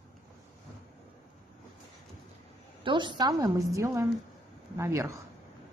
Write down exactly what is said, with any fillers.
То же самое мы сделаем наверх.